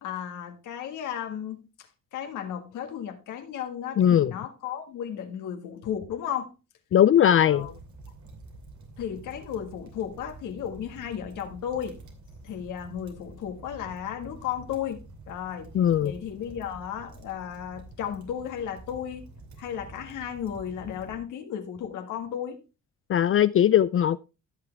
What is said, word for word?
À, cái, a, cái mà nộp thuế thu nhập cá nhân á thì Ừm. nó có quy định người phụ thuộc, đúng hông? Đúng Ờ, rồi. thì cái người phụ thuộc á, thì ví dụ như hai vợ chồng tui, thì, à, người phụ thuộc á là á đứa con tui. Rồi, Ừm. vậy thì bây giờ á, à, chồng tui hay là tui, hay là cả hai người là đều đăng ký người phụ thuộc là con tui? Bà ơi, chỉ được một.